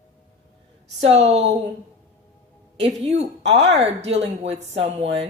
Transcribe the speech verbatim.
So if you are dealing with someone